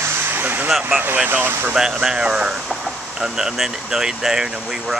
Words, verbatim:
And that battle went on for about an hour, and, and then it died down, and we were